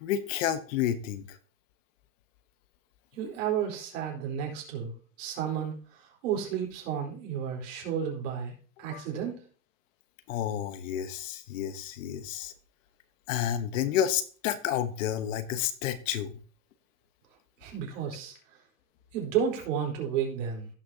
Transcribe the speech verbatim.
recalculating. You ever sat next to someone who sleeps on your shoulder by accident? Oh, yes, yes, yes. And then you're stuck out there like a statue. Because you don't want to wake them.